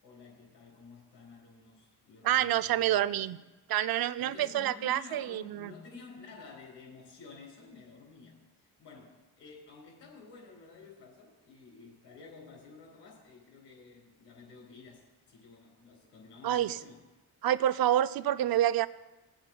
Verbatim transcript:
Hola, ¿qué tal? ¿Cómo están, alumnos? Ah, no, ya me Luego, dormí. No, no, no, no empezó la clase y desentonado, no no. tenía nada de, de emoción eso, me dormía. Bueno, eh, aunque está muy bueno el verdadero y falso, y, y estaría como para seguir un rato más, eh, creo que ya me tengo que ir, así que bueno, los continuamos Ay, después, s- ¿no? ay, por favor, sí, porque me voy a quedar.